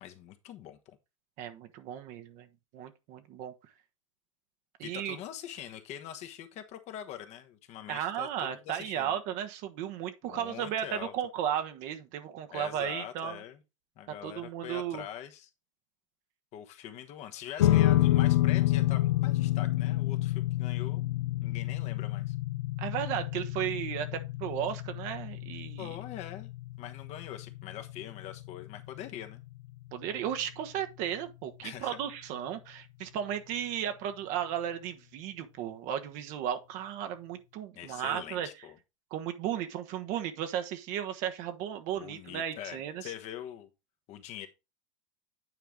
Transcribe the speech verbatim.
Mas muito bom, pô. É muito bom mesmo, velho. Muito, muito bom. E tá todo E mundo assistindo. Quem não assistiu quer procurar agora, né? Ultimamente tá todo ah, mundo tá em assistindo. alta, né? Subiu muito por causa também Muito até do alto. conclave mesmo. Teve o conclave aí, Exato, então é. A tá todo galera foi mundo. atrás. Foi o filme do ano. Se tivesse ganhado mais prédios, ia estar muito mais destaque, né? O outro filme que ganhou, ninguém nem lembra mais. É verdade, que ele foi até pro Oscar, né? E Foi, é. Mas não ganhou, assim, melhor filme, melhores coisas. Mas poderia, né? poderia. Oxe, com certeza, pô. Que produção. Principalmente a, produ... a galera de vídeo, pô. Audiovisual. Cara, muito massa, velho. Excelente, pô. Ficou muito bonito. Foi um filme bonito. Você assistia, você achava bo- bonito, né? Bonito, A é. cena. Você vê o, o dinheiro